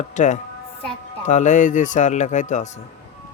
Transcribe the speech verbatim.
চারটা, তাহলে এই যে চার লেখাই তো আছে।